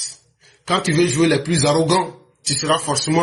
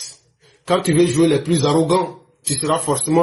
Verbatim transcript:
Quand tu veux jouer les plus arrogants, tu seras forcément